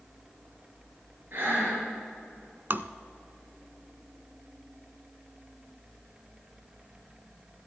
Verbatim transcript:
(no speech)